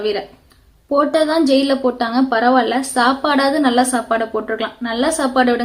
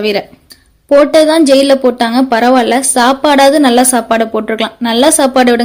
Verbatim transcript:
தவிர போட்டதான் ஜெயில போட்டாங்க. பரவாயில்ல, சாப்பாடாவது நல்ல சாப்பாடு போட்டிருக்கலாம். நல்ல சாப்பாடு விட